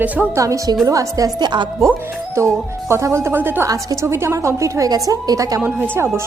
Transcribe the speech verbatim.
তো আমি সেগুলো আস্তে আস্তে আঁকবো। তো কথা বলতে বলতে তো আজকে ছবিটি আমার কমপ্লিট হয়ে গেছে। এটা কেমন হয়েছে অবশ্যই